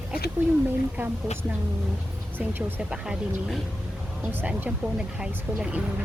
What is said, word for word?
Ito po yung main campus ng Saint Joseph Academy, kung saan dyan po nag-high school ang inyong